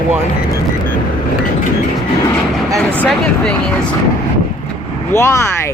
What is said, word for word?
One. And the second thing is, why?